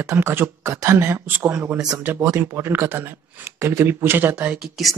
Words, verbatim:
प्रथम का जो कथन है उसको हम लोगों ने समझा, बहुत इंपॉर्टेंट कथन है। कभी कभी पूछा जाता है कि किसने